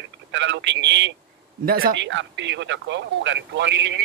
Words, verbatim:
terlalu tinggi. Nggak, jadi sa- api Huta Kong bukan tuang lilin